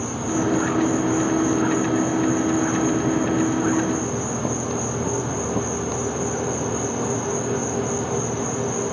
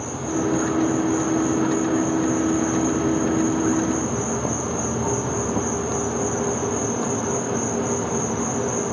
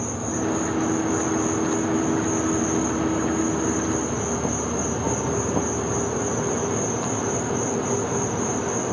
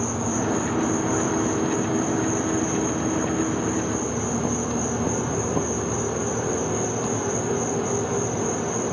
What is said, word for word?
(no speech)